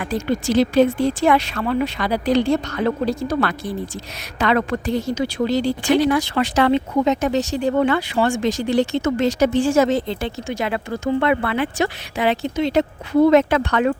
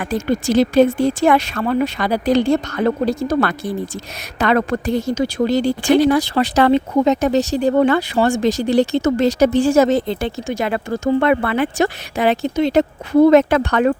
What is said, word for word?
তাতে একটু chilli flakes দিয়েছি আর সামান্য সাদা তেল দিয়ে ভালো করে কিন্তু মাখিয়ে নিয়েছি। তার ওপর থেকে কিন্তু ছড়িয়ে দিচ্ছি না। সসটা আমি খুব একটা বেশি দেবো না, সস বেশি দিলে কিন্তু বেশটা ভিজে যাবে। এটা কিন্তু যারা প্রথমবার বানাচ্ছ তারা কিন্তু এটা খুব একটা ভালো